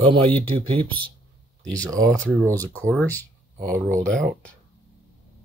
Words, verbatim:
Well, my YouTube peeps, these are all three rolls of quarters, all rolled out.